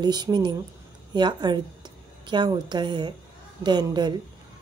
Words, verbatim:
English meaning या अर्थ क्या होता है डैंडल।